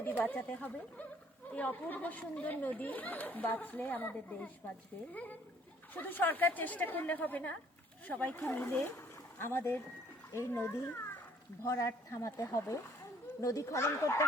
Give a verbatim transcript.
নদী বাঁচাতে হবে। এই অপূর্ব সুন্দর নদী বাঁচলে আমাদের দেশ বাঁচবে। শুধু সরকার চেষ্টা করলে হবে না, সবাইকে মিলে আমাদের এই নদী ভরাট থামাতে হবে, নদী খনন করতে